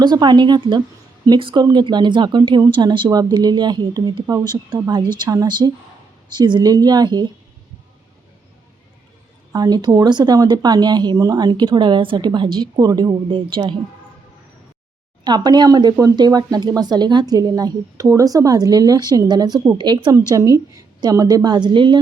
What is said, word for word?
थोडंसं पाणी घातलं, मिक्स करून घेतलं आणि झाकण ठेवून छान अशी वाफ दिलेली आहे. तुम्ही ते पाहू शकता भाजी छान अशी शिजलेली आहे आणि थोडंसं त्यामध्ये पाणी आहे म्हणून आणखी थोड्या वेळासाठी भाजी कोरडी होऊ द्यायची आहे. आपण यामध्ये कोणतेही वाटणातले मसाले घातलेले नाहीत. थोडंसं भाजलेल्या शेंगदाण्याचं कूट एक चमचा मी त्यामध्ये भाजलेल्या